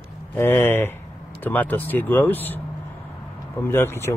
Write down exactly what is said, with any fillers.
Eh, tomato still grows. Pomidorki ciągle